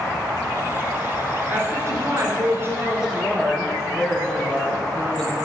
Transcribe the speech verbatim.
At fifty-five, George Charles Lard, Larry Lard, from